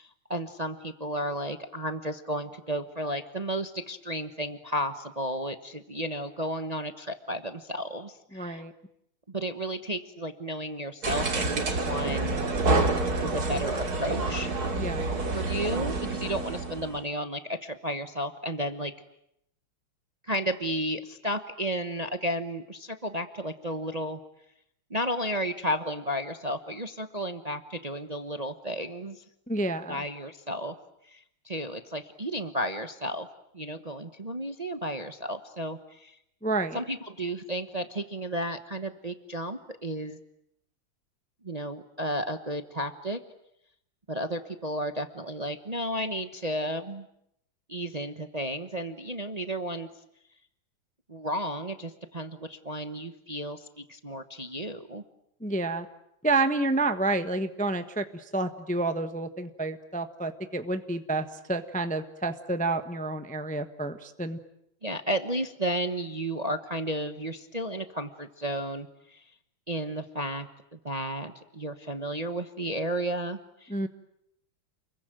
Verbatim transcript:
And some people are like, "I'm just going to go for, like, the most extreme thing possible," which is, you know, going on a trip by themselves. Right. But it really takes, like, knowing yourself and which one is a better approach Yeah. for you, because you don't wanna spend the money on, like, a trip by yourself and then, like, kinda be stuck in again, circle back to, like, the little not only are you traveling by yourself, but you're circling back to doing the little things Yeah. by yourself too. It's like eating by yourself, you know, going to a museum by yourself. So some Right. people do think that taking that kind of big jump is, you know, a, a good tactic, but other people are definitely like, no, I need to ease into things. And, you know, neither one's wrong. It just depends which one you feel speaks more to you. Yeah. Yeah, I mean, you're not right, like, if you go on a trip, you still have to do all those little things by yourself, so I think it would be best to kind of test it out in your own area first and Yeah, at least then you are kind of you're still in a comfort zone in the fact that you're familiar with the area. mm,